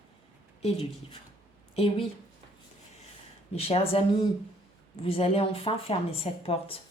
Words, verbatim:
et du livre. Et oui, mes chers amis, vous allez enfin fermer cette porte